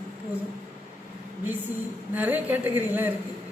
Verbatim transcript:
போதும். பிசி நிறைய கேட்டகரிலாம் இருக்குது.